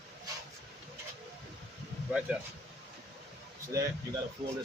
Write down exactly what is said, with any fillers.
Right there. So there, you gotta fold this.